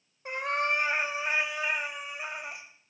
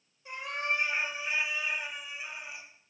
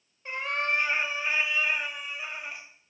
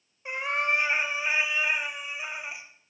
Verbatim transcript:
(no speech)